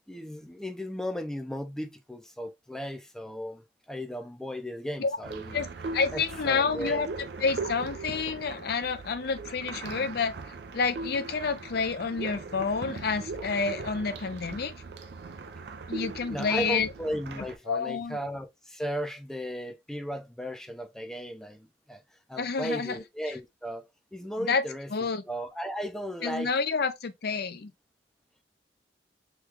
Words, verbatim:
is in this moment is more difficult to play, so I don't buy this game. So Yes, I it's think now you have to pay something. I don't. I'm not pretty sure, but like you cannot play on your phone as uh, on the pandemic. You can no, I play it don't play on your my phone. I have searched the pirate version of the game and and play this phone. game. So it's more That's interesting. cool So I, I don't because now like. you have to pay.